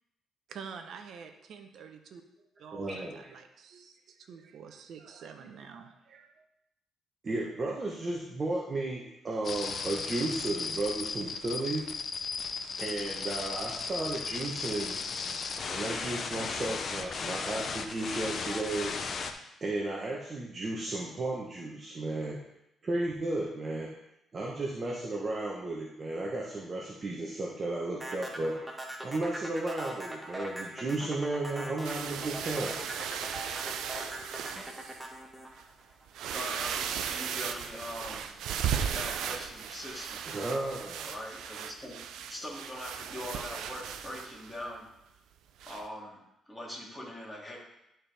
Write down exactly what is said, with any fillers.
Con, I had ten thirty-two off. I got like two, four, six, seven now. Yeah, brothers just bought me uh, a juicer, the brothers from Philly, and uh, I started juicing, and I juiced myself my, my apple juice yesterday, and I actually juiced some plum juice, man. Pretty good, man. I'm just messing around with it, man. I got some recipes and stuff that I looked up, but I'm messing around with it, man. The juicing, man, man, I'm having a good time. Right, because stomach don't have to do all that work breaking down. Um, once you put it in like, hey,